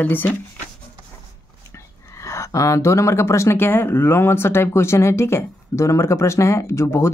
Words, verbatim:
जल्दी से। दो नंबर का प्रश्न क्या है, लॉन्ग आंसर टाइप क्वेश्चन है, ठीक है। दो नंबर का प्रश्न है जो बहुत